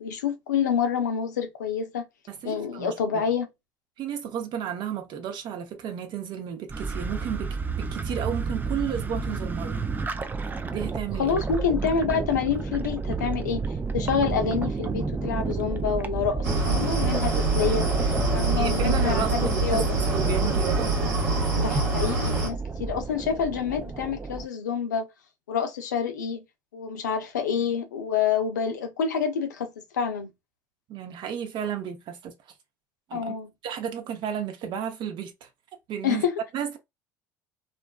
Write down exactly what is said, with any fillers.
ويشوف كل مرّة مناظر كويسة بس في يعني أو مشكلة، طبيعية. في ناس غصبٍ عنها ما بتقدرش على فكرة إن هي تنزل من البيت كتير، ممكن بالك بالكتير أوي ممكن كل أسبوع تنزل مرّة، دي هتعمل إيه؟ خلاص ممكن تعمل بقى تمارين في البيت، هتعمل إيه؟ تشغّل أغاني في البيت وتلعب زومبا والّا رقص، منها تسلية، هي فعلًا منها الرقص حاجة فيها بيخسّس وبيعمل رياضة. ده حقيقي في ناس كتير أصلًا شايفة الجيمات بتعمل classes زومبا ورقص شرقي ومش عارفة إيه و وبال كل الحاجات دي بتخسّس فعلًا. يعني حقيقي فعلًا بيخسّس. م آه. دي حاجات ممكن فعلًا نتّبعها في البيت بالنسبة لنا س